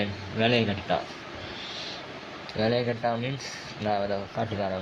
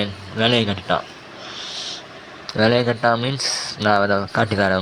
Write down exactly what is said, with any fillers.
வேலையை கட்டா வேலையை கட்டா மீன்ஸ் நான் அதை காட்டி தரேன்.